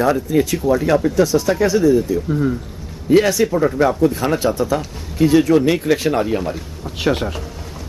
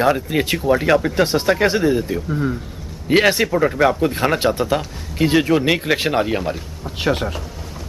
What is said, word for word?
यार इतनी अच्छी क्वालिटी आप इतना सस्ता कैसे दे देते हो। ये ऐसे प्रोडक्ट में आपको दिखाना चाहता था कि ये जो नई कलेक्शन आ रही है हमारी। अच्छा सर,